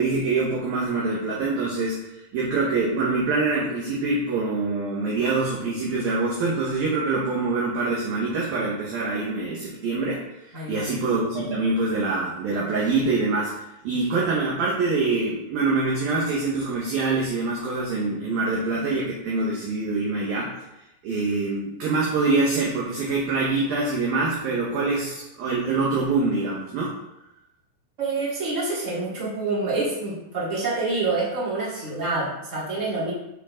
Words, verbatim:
Dije que yo un poco más de Mar del Plata, entonces yo creo que, bueno, mi plan era en principio ir como mediados o principios de agosto, entonces yo creo que lo puedo mover un par de semanitas para empezar a irme en septiembre. Ay, y así puedo usar también pues de la, de la playita y demás. Y cuéntame, aparte de, bueno, me mencionabas que hay centros comerciales y demás cosas en, en Mar del Plata, ya que tengo decidido irme allá. Eh, ¿Qué más podría ser? Porque sé que hay playitas y demás, pero ¿cuál es el, el otro boom, digamos, no? Eh, sí, no sé si hay mucho boom, es, porque ya te digo, es como una ciudad, o sea, tiene lo mismo.